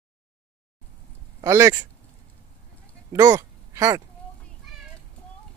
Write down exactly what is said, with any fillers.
Alex, do hard.